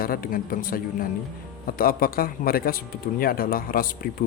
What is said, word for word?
dengan bangsa Yunani, atau apakah mereka sebetulnya adalah ras pribumi